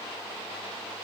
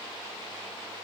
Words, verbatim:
(no speech)